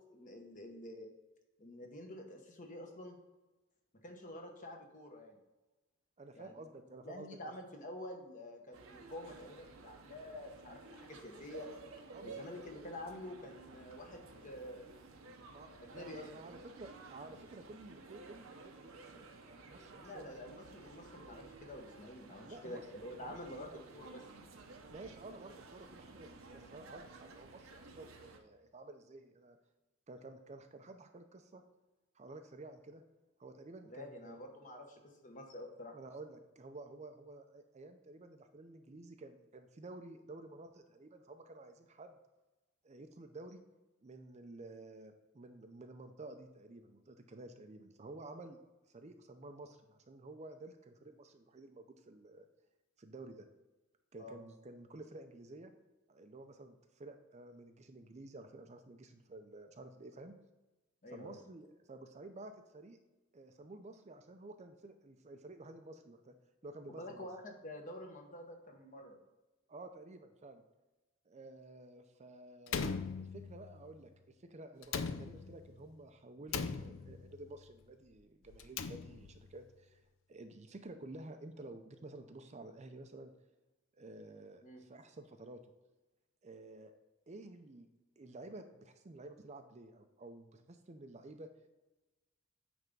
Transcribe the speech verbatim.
ال- ال- الناديين دول اتأسسوا ليه اصلا؟ ما كانش الغرض شعبي كورة يعني. انا فاهم يعني قصدك انا فاهم الاهلي قصدك اتعمل في الاول آه، كان المقاومه تقريبا اللي عاملاه مش عارف حاجه سياسيه. اه بالظبط. الزمالك اللي كان عامله كان واحد آه، ما اجنبي ما اصلا. على فكره على فكره كل كل كل الحاجات دي ماشيه لا لا ماشيه لا النصر النصر ما عملش كده والاسماعيلي ما عملش لا كده، هو هو اتعمل بغرض الكوره بس. ماشي اه غلط الكوره كل حاجه بس انا هقول لك حاجه هو الماتش اصلا آه، اتعمل ازاي انا كان كان كان كان حد حكى لي القصه هقولها لك سريعا كده هو تقريبا لا دي انا كان برضو ما اعرفش قصه الماتش قوي ما بصراحه. انا هقول لك هو هو هو أي- ايام تقريبا الاحتلال الانجليزي كان كان في دوري دوري مناطق تقريبا فهم كانوا عايزين حد آه، يدخل الدوري من ال من من المنطقه دي تقريبا منطقه الكنال تقريبا فهو عمل فريق وسماه المصري عشان هو ده اللي كان فريق مصري الوحيد الموجود في ال- في الدوري ده كان كان اه كان كل فرق انجليزيه اللي هو مثلا فرق آه، من الجيش الانجليزي على فرق مش عارف من الجيش الف- مش عارف الايه فاهم ايوه ايوه فالمصري فبورسعيد بعتت فريق آه، سموه المصري عشان هو كان الفرق الف- الفريق الوحيد المصري وقتها اللي هو كان خد بيمثل بالك هو مصر اخد دوري المنطقه ده اكتر من مره. اه تقريبا فعلا آه فالفكره بقى اقول لك الفكره انا بقول زي ما قلت لك ان هم حولوا النادي المصري من نادي جماهيري لنادي شركات الفكره كلها انت لو جيت مثلا تبص على الاهلي مثلا آه امم في احسن فتراته آه ايه ال- اللعيبه بتحس ان اللعيبه بتلعب ليه او او بتحس ان اللعيبه